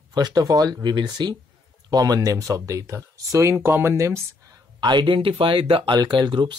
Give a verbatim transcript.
First of all, we will see common names of the ether. So in common names, identify the alkyl groups